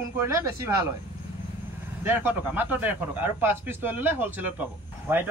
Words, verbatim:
Phone কৰিলে বেছি ভাল হয়। ডেৰশ টকা, মাত্ৰ ডেৰশ টকা, আৰু পাঁচ পিচ লৈ ল'লে হ'লচেলত পাব।